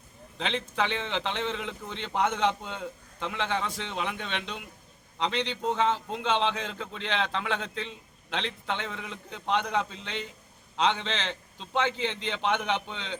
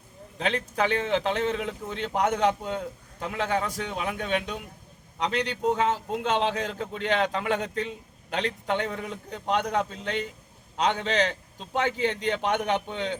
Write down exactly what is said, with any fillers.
தலித் தலை தலைவர்களுக்கு உரிய பாதுகாப்பு தமிழக அரசு வழங்க வேண்டும். அமைதி பூங்கா பூங்காவாக இருக்கக்கூடிய தமிழகத்தில் தலித் தலைவர்களுக்கு பாதுகாப்பு இல்லை. ஆகவே துப்பாக்கி ஏந்திய பாதுகாப்பு